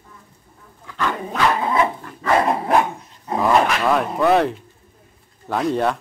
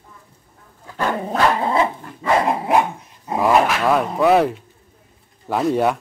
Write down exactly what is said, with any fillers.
Đó, rồi, ơi. Làm gì vậy?